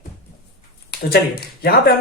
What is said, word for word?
तो चलिए यहाँ पे